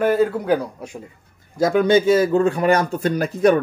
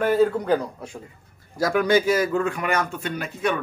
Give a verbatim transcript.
এরকম কেন আসলে যে আপনার মেয়েকে গরুর খামারে আনতেছেন না, কি কারণে?